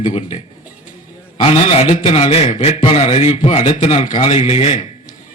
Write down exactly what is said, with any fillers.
கொண்டேன். ஆனால் அடுத்த நாளே வேட்பாளர் அறிவிப்பு அடுத்த நாள் காலையிலேயே